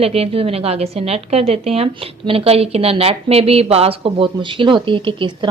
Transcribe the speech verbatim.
लेकिन तो मैंने कहा आगे से नेट कर देते हैं। तो मैंने कहा ये कि ना नेट में भी बाज़ को बहुत मुश्किल होती है कि किस तरह